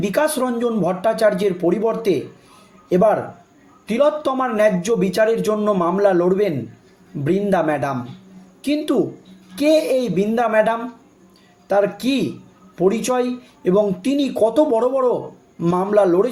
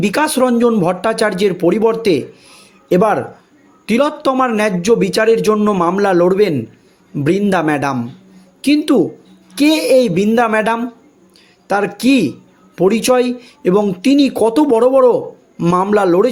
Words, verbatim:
বিকাশ রঞ্জন ভট্টাচার্যের পরিবর্তে এবার তিলোত্তমার ন্যায্য বিচারের জন্য মামলা লড়বেন বৃন্দা ম্যাডাম। কিন্তু কে এই বৃন্দা ম্যাডাম, তার কি পরিচয় এবং তিনি কত বড় বড় মামলা লড়ে